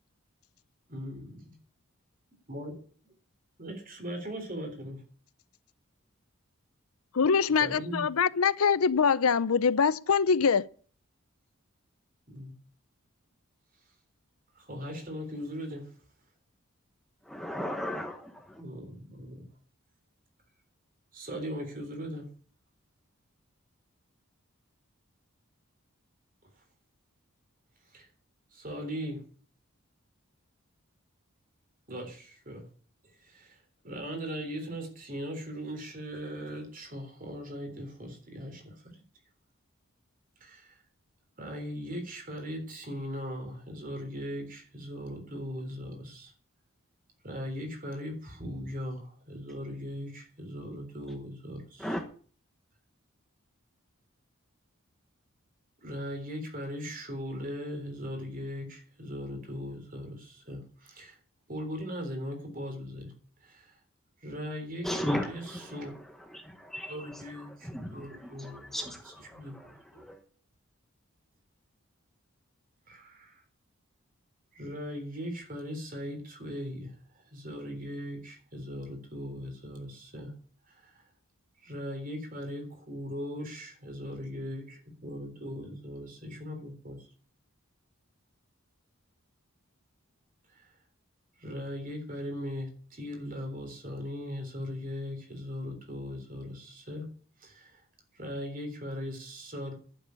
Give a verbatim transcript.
Mm. More, یک صحبت شما صحبت کنید. کوروش مگه صحبت نکردی؟ باگم بوده، بس کن دیگه. خب هشت ما که حضور بدیم. سادی ما که حضور بدیم. سالی داشت روند رأیتون از تینا شروع میشه. چهار رأی دفاست دیگه، هشت نفرید دیگه. رأی یک برای تینا هزار و یک هزار و دو هزار و سه. رأی یک برای پویا هزار و یک هزار و دو هزار و سه. رأی یک برای شعله هزار و یک هزار و دو هزار و سه. بلبلی نزدید، مایکو باز بذارید. رأی یک برای سو هزار و یک هزار و دو. رأی یک برای سعید تویی هزار و یک هزار و دو هزار و سه. رأی یک برای کوروش هزار و یک هزار و دو هزار و سه. شما بپرس. رأی یک برای مهدی لواسانی هزار و یک هزار و دو هزار و سه. رأی یک برای سال